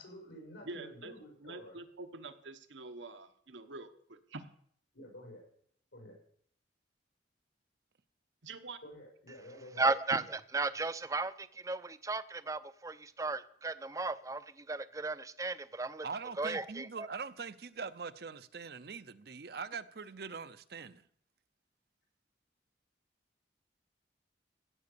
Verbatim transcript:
Absolutely nothing. Yeah, let's let, let's open up this, you know, uh, you know, real quick. Yeah, go ahead. Go ahead. Do you want? Go ahead. Yeah, now, now, now, now, Joseph, I don't think you know what he's talking about before you start cutting them off. I don't think you got a good understanding, but I'm gonna let I you go ahead. You do, I don't think you got much understanding neither, do you? I got pretty good understanding.